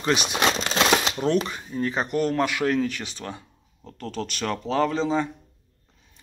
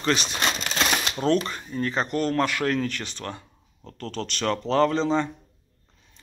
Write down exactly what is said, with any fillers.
Легкость рук и никакого мошенничества. Вот тут вот все оплавлено.